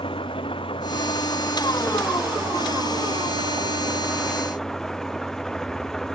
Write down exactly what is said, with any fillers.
(no speech)